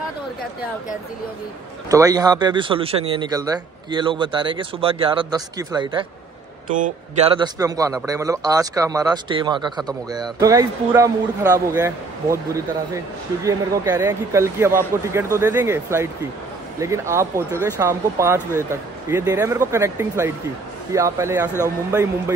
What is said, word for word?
और कहते हैं कैंसिल होगी। तो भाई यहाँ पे अभी सोल्यूशन ये निकल रहा है कि ये लोग बता रहे हैं कि सुबह ग्यारह दस की फ्लाइट है, तो ग्यारह दस पे हमको आना पड़ेगा। मतलब आज का हमारा स्टे वहाँ का खत्म हो गया यार। तो गाइस पूरा मूड खराब हो गया है बहुत बुरी तरह से, क्योंकि ये मेरे को कह रहे हैं कि कल की अब आपको टिकट तो दे देंगे फ्लाइट की, लेकिन आप पहुँचोगे शाम को पाँच बजे तक। ये दे रहे हैं मेरे को कनेक्टिंग फ्लाइट की कि आप पहले यहाँ से जाओ मुंबई मुंबई